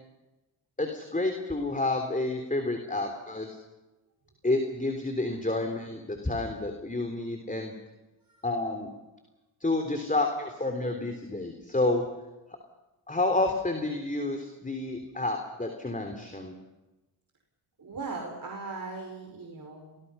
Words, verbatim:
It's great to have a favorite app because it gives you the enjoyment, the time that you need, and um to distract you from your busy day. So, how often do you use the app that you mentioned? Well, I, you know,